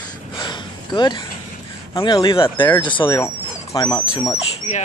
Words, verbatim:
Good. I'm gonna leave that there just so they don't climb out too much. Yeah.